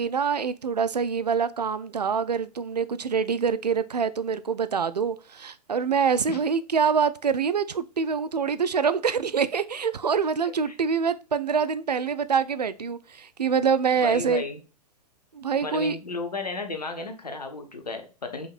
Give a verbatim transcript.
ये ना एक थोड़ा सा ये वाला काम था, अगर तुमने कुछ रेडी करके रखा है तो मेरे को बता दो। और मैं ऐसे, भाई क्या बात कर रही है, मैं छुट्टी पे हूँ, थोड़ी तो शर्म कर ले। और मतलब छुट्टी भी मैं पंद्रह दिन पहले बता के बैठी हूँ कि मतलब मैं वही ऐसे। भाई भाई, मतलब कोई। इन लोगों का है ना दिमाग है ना खराब हो चुका है, पता नहीं